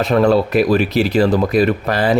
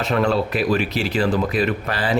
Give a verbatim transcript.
ഭക്ഷണങ്ങളൊക്കെ ഒരുക്കിയിരിക്കുന്നത് നമുക്ക് ഒരു പാൻ